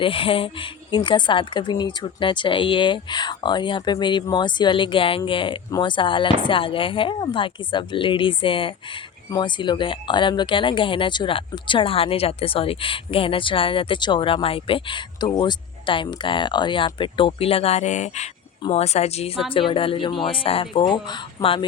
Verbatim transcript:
सकते हैं। इनका साथ कभी नहीं छूटना चाहिए। और यहाँ पे मेरी मौसी वाले गैंग है, मौसा अलग से आ गए हैं, बाकी सब लेडीज़ हैं, मौसी लोग हैं। और हम लोग क्या ना गहना चुरा चढ़ाने जाते सॉरी गहना चढ़ाने जाते चौरा माई पे, तो उस टाइम का है। और यहाँ पे टोपी लगा रहे हैं मौसा जी, सबसे बड़े वाले जो मौसा है वो, मामी